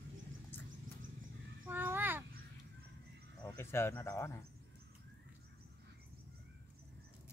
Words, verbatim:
Wow á. Ồ, cái sơ nó đỏ nè.